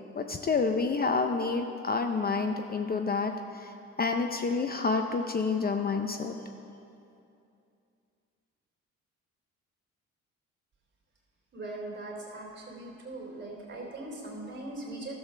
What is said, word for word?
But still, we have made our mind into that, and it's really hard to change our mindset. Well, that's actually true. Like, I think sometimes we just